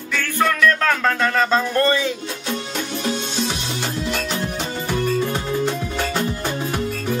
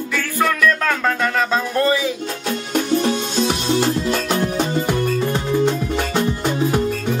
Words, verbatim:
Ils sont des bambandana bangoé.